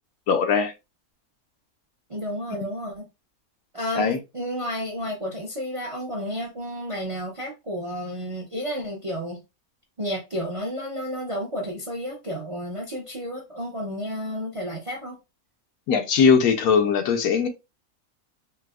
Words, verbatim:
lộ ra. Đúng rồi, đúng rồi. Ờ, Đấy. ngoài ngoài của Thịnh Suy ra ông còn nghe, bài nào khác của ý là, kiểu, nhạc, kiểu, nó nó nó nó giống của Thịnh Suy á, kiểu, nó chill chill á, ông còn nghe thể loại khác không? Nhạc chill thì thường là tôi sẽ nghe